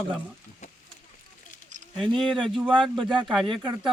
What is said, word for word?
એની રજૂઆત બધા કાર્યકર્તા